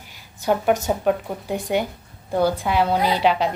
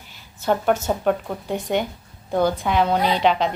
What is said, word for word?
ছটপট ছটপট করতেছে। তো ছায়ামণি টাকা